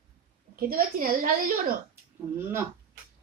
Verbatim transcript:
খেতে পাচ্ছি না, তো ঝাল দিয়েছো কেন? না